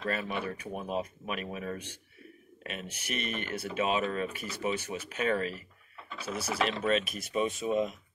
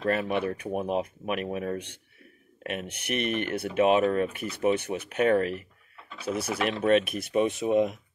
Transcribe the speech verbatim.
grandmother to One Loft Money Winners, and she is a daughter of Keith Bosua Perry. So this is inbred Keith Bosua.